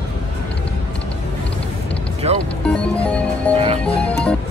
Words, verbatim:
Joe.